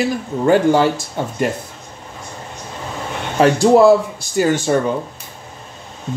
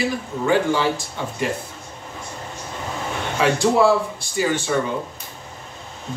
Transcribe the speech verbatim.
red light of death. I do have steering servo.